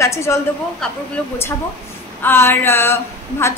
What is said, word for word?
গাছে জল দেবো, কাপড়গুলো গোছাবো, আর ভাত